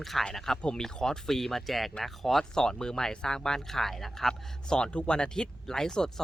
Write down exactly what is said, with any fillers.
ขายนะครับผมมีคอร์สฟรีมาแจกนะคอร์สสอนมือใหม่สร้างบ้านขายนะครับสอนทุกวันอาทิตย์ไลฟ์สด